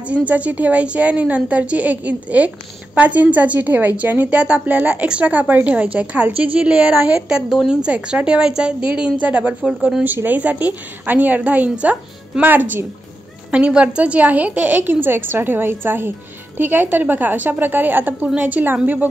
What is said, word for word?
पाच इंचाची ठेवायची आहे आणि नंतरची एक इंच एक पाच इंचाची ठेवायची आणि त्यात आपल्याला एक्स्ट्रा कापड ठेवायचं आहे। खालची जी लेयर आहे त्यात दोन इंच एक्स्ट्रा ठेवायचं आहे, दीड इंच डबल फोल्ड करून शिलाईसाठी आणि अर्धा इंच मार्जिन आणि वरचं जे आहे ते एक इंच एक्स्ट्रा ठेवायचं आहे। ठीक आहे, तर बघा अशा प्रकारे आता पूर्ण याची लांबी